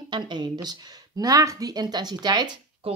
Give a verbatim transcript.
en één. Dus naar die intensiteit